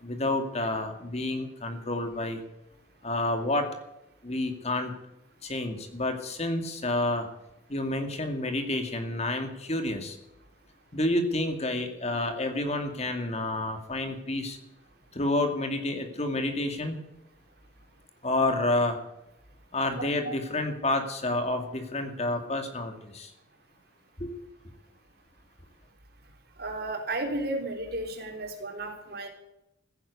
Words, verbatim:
without uh, being controlled by uh, what we can't change. But since uh, you mentioned meditation, I'm curious. Do you think I, uh, everyone can uh, find peace throughout medita- through meditation, or uh, are there different paths uh, of different uh, personalities? Uh, I believe meditation is one of my